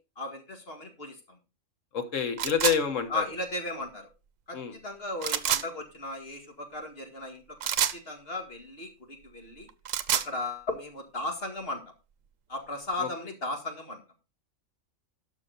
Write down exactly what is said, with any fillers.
ఆ వెంకటేశ్వర స్వామిని పూజిస్తాం. ఓకే. ఇలదైవం ఆ! అంటారు. ఇలదైవం అంటారు. హ్మ్. ఖచ్చితంగా ఓ ఈ పండగొచ్చినా, ఏ శుభకార్యం జరిగినా ఇంట్లో ఖచ్చితంగా వెళ్లి గుడికి వెళ్లి అక్కడ మేము దాసంగం అంటాం. ఆ ఓకే. ప్రసాదంని దాసంగం అంటాం.